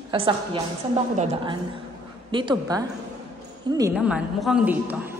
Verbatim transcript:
sasakyan. Saan ba ako dadaan? Dito ba? Hindi naman. Mukhang dito.